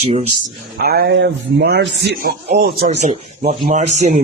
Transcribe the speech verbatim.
I have mercy. Oh, sorry, sorry, not mercy anymore.